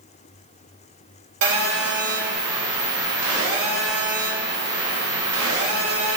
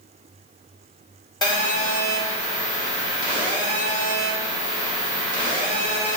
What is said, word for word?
(no speech)